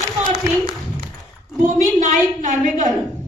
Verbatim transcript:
Bhumi Naik Narvekar